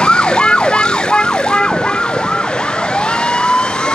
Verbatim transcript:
(no speech)